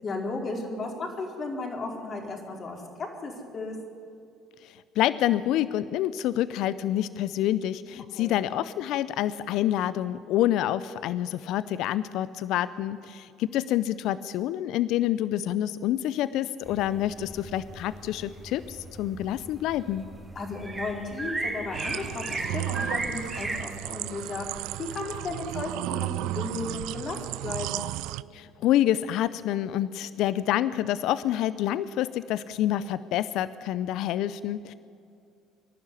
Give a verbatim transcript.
Ja, logisch. Und was mache ich, wenn meine Offenheit erstmal so auf Skepsis stößt? Bleib dann ruhig und nimm Zurückhaltung nicht persönlich. Sieh Okay. deine Offenheit als Einladung, ohne auf eine sofortige Antwort zu warten. Gibt es denn Situationen, in denen du besonders unsicher bist oder möchtest du vielleicht praktische Tipps zum gelassen bleiben? Also in neuen Teams oder bei angespannter Stimmung, da bin ich echt oft unsicher. Wie kann ich denn in solchen Momenten ruhig und gelassen bleiben? Ruhiges Atmen und der Gedanke, dass Offenheit langfristig das Klima verbessert, können da helfen.